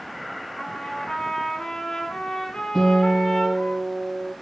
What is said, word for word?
(no speech)